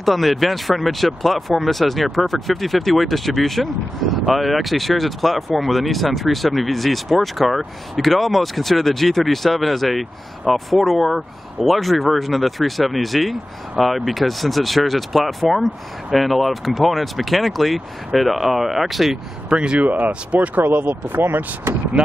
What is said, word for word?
On the advanced front midship platform, this has near perfect fifty fifty weight distribution. Uh, it actually shares its platform with a Nissan three seventy Z sports car. You could almost consider the G thirty-seven as a uh, four-door luxury version of the three seventy Z uh, because since it shares its platform and a lot of components mechanically, it uh, actually brings you a sports car level of performance. Not